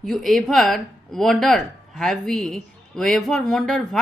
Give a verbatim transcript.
You ever wonder, have we ever wondered why